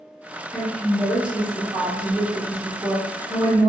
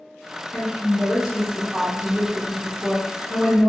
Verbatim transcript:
And in the rest of the party, you look at what no one knows.